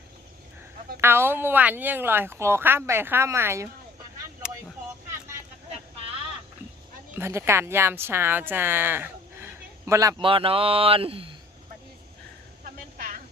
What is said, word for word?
เอาเมื่อวานยังลอยคอข้ามไปข้ามมาอยู่บรรยากาศยามเช้าจ้าบ่หลับบ่นอน